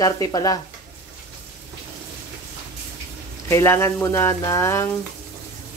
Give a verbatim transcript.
Karte pala. Kailangan mo na ng